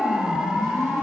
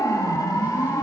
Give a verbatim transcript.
(no speech)